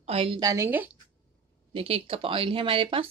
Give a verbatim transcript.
Oil डालेंगे। देखिए एक कप ऑयल है हमारे पास।